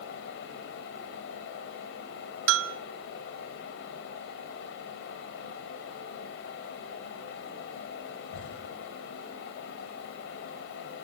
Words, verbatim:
(no speech)